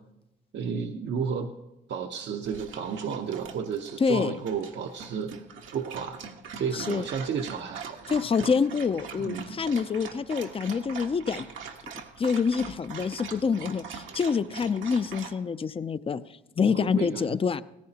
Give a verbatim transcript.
呃，如何保持这个防撞，对吧？或者是撞了以后保持不垮，所以好像这个桥还好，就好坚固。嗯，看的时候他就感觉就是一点，就是一躺的是不动的时候，就是看着硬生生的，就是那个桅杆给折断。